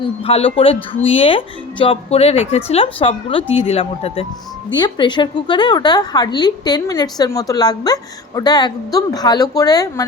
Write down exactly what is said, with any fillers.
ভালো করে ধুয়ে চপ করে রেখেছিলাম সবগুলো দিয়ে দিলাম ওটাতে, দিয়ে প্রেশার কুকারে ওটা হার্ডলি টেন মিনিটসের মতো লাগবে। ওটা একদম ভালো করে মানে